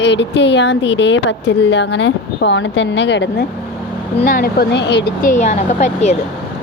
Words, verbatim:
Edit ചെയ്യാൻ തീരെ പറ്റില്ല, അങ്ങനെ ഫോണിൽ തന്നെ കിടന്ന് ഇന്നാണിപ്പോൾ ഒന്ന് എഡിറ്റ് ചെയ്യാനൊക്കെ പറ്റിയത്.